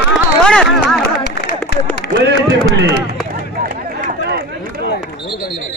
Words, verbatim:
ஒரே புள்ளி